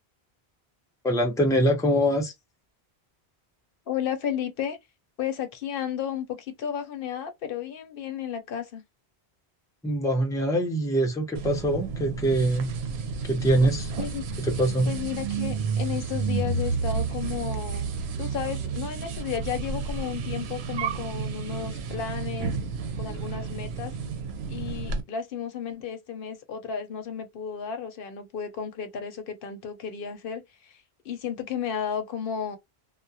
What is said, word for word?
Hola Antonella, ¿cómo vas? Hola Felipe, pues aquí ando un poquito bajoneada, pero bien, bien en la casa. Bajoneada, ¿y eso qué pasó? ¿Qué, qué, qué tienes? Pues, ¿Qué te pasó? pues mira que en estos días he estado como, tú sabes, no en estos días, ya llevo como un tiempo como con unos planes, con algunas metas y lastimosamente este mes otra vez no se me pudo dar, o sea, no pude concretar eso que tanto quería hacer y siento que me ha dado como